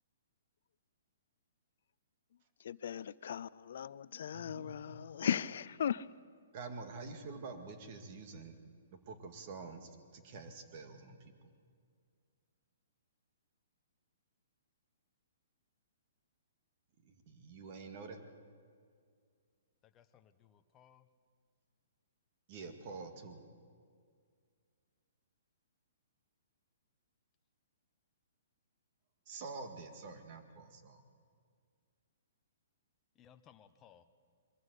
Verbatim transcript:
You better call on Tyrone. Godmother, how you feel about witches using the Book of Psalms to cast spells on people? You ain't know that? That got something to do with Paul? Yeah, Paul too. Saul did, sorry, not Paul, Saul. Yeah, I'm talking about Paul.